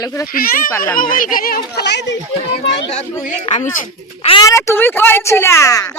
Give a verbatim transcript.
ভালো করে তুলতেই পারলাম না আমি। আরে তুমি কই ছিলা?